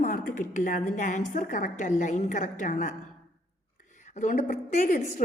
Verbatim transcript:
Mark കിട്ടില്ല. അതിൻ്റെ answer correct അല്ല, ഇൻകറക്റ്റ് ആണ്. അതുകൊണ്ട് പ്രത്യേകം ഇത്